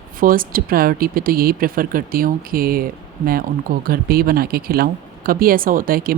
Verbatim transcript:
First priority पे तो यही प्रेफ़र करती हूँ कि मैं उनको घर पे ही बना के खिलाऊँ। कभी ऐसा होता है कि